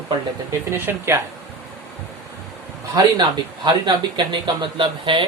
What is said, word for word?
पढ़ लेते हैं। डेफिनेशन क्या है? भारी नाभिक। भारी नाभिक कहने का मतलब है